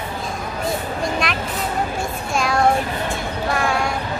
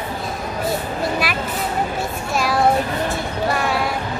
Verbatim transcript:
We're not going to be scared, but